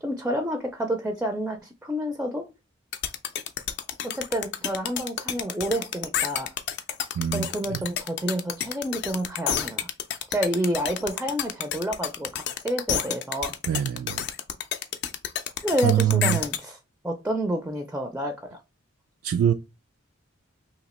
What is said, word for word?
좀 저렴하게 가도 되지 않나 싶으면서도 어쨌든 저는 한 번 사면 오래 쓰니까 음. 돈을 좀 더 들여서 최신 기종을 가야 하나. 제가 이 아이폰 사양을 잘 몰라가지고 각 시리즈에 대해서 팁을 해주신다면 어... 어떤 부분이 더 나을까요? 지금